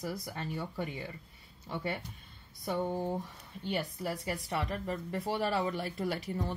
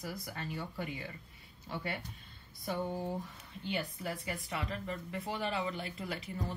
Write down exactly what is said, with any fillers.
and your career. Okay, so yes, let's get started. But before that, I would like to let you know